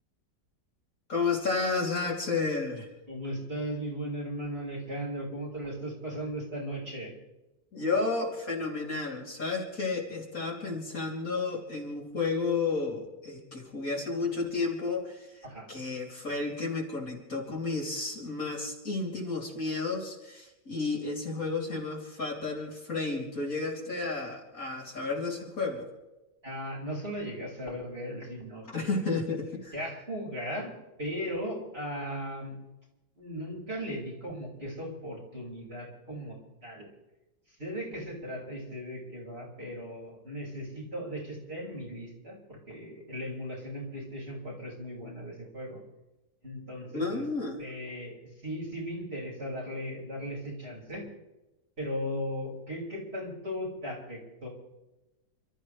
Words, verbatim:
¿Cómo estás, Axel? ¿Cómo estás, mi buen hermano Alejandro? ¿Cómo te la estás pasando esta noche? Yo, fenomenal. Sabes que estaba pensando en un juego eh, que jugué hace mucho tiempo, Ajá. que fue el que me conectó con mis más íntimos miedos, y ese juego se llama Fatal Frame. ¿Tú llegaste a, a saber de ese juego? Ah, no solo llegué a saber de él, sino que lo llegué a jugar, pero ah, nunca le di como que esa oportunidad como tal. Sé de qué se trata y sé de qué va, pero necesito, de hecho está en mi lista porque la emulación en PlayStation cuatro es muy buena de ese juego. Entonces, Ah, este, sí, sí me interesa darle, darle ese chance. Pero, ¿qué, qué tanto te afectó?